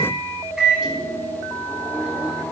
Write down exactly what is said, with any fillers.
(no speech)